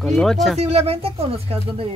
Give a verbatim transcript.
Colocha. Y posiblemente conozcas dónde vive.